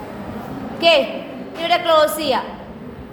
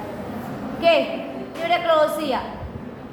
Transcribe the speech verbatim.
Okay, ഇവിടെ close ചെയ്യാം.